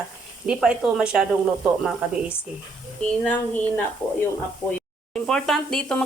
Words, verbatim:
Di pa ito masyadong luto mga ka-B A C. Hinang-hina po yung apoy. Important dito